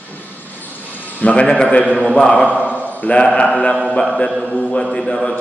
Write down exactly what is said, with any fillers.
Makanya kata Ibnu Mubarak, la a'lamu ba'da nubuwwati darajat